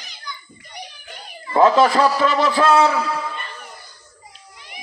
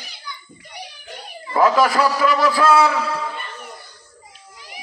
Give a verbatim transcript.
গত সতেরো বছর